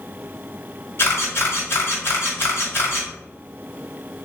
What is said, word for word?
(no speech)